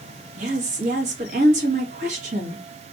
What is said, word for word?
Yes, yes, but answer my question.